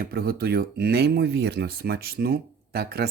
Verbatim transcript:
Я приготую неймовірно смачну та красиву